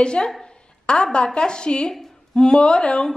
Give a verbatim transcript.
Veja, abacaxi, morango,